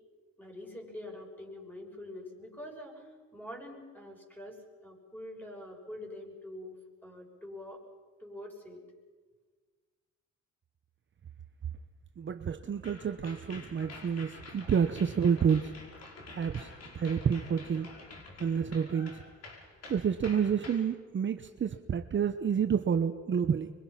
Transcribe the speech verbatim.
uh, recently adopting a mindfulness because uh, modern uh, stress uh, pulled uh, pulled them to uh, to towards it. But Western culture transforms mindfulness into accessible tools, apps, therapy, coaching, wellness routines. The systemization makes these practices easy to follow globally.